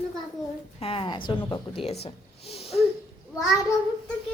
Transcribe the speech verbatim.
হ্যাঁ সোনু কাকু দিয়েছে।